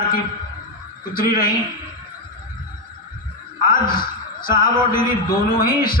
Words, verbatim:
की पुत्री रही। आज साहब और दीदी दोनों ही